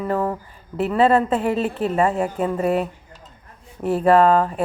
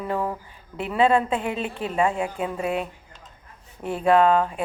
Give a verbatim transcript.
ಇನ್ನು ಡಿನ್ನರ್ ಅಂತ ಹೇಳಲಿಕ್ಕಿಲ್ಲ, ಯಾಕೆಂದರೆ ಈಗ